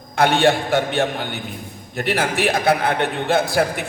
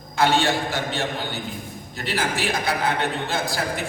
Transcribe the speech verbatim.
aliyah tarbiyah muallimin. Jadi nanti akan ada juga sertifikat